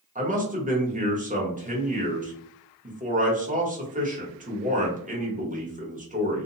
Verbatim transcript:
I must have been here some ten years before I saw sufficient to warrant any belief in the story.